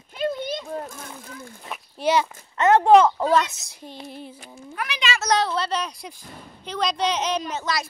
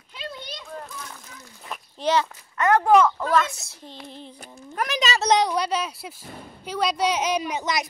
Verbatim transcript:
Yeah, and I've got last season. Comment down below whoever whoever um likes